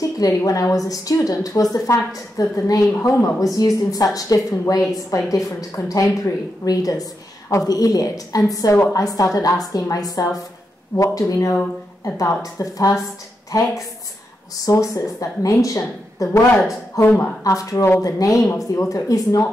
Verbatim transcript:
particularly when I was a student, was the fact that the name Homer was used in such different ways by different contemporary readers of the Iliad. And so I started asking myself, what do we know about the first texts or sources that mention the word Homer? After all, the name of the author is not